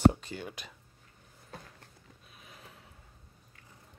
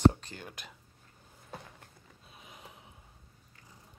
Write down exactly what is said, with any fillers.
So cute.